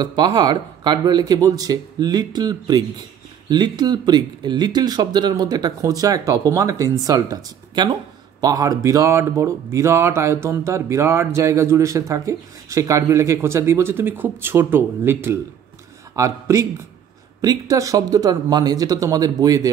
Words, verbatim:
পাহাড় কাঠবিড়ালিকে বলছে little prig. Little prig, little শব্দটার মধ্যে একটা খোঁচা, একটা অপমান, একটা ইনসাল্ট আছে। কেন? পাহাড় বিরাট বড়, বিরাট আয়তন, তার বিরাট জায়গা জুড়ে সে থাকে। সে কাঠবিড়ালিকে খোঁচা দিয়ে বলছে তুমি খুব ছোট, লিটল। আর প্রিগ, প্রিগটার শব্দটার মানে যেটা তোমাদের বইয়ে দেওয়া